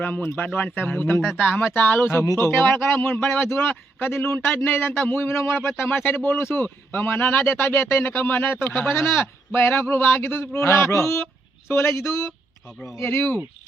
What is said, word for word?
मुनबा done से मु तम ता हम चालू छु ठोकेवार करे मुनबा एवा जुरो कदी लूंटा ज नहीं जानता मु मीनो मोर पर તમાર સાઈડ બોલું છું પણ મને ના દેતા બે તઈ ને મને તો ખબર છે ને બહેરા પ્રો વાગી તું પ્રો લાખું સોલે જીતું ખબર એર્યું